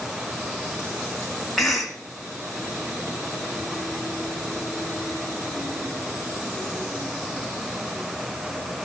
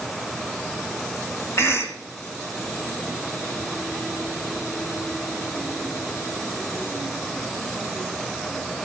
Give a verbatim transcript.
(no speech)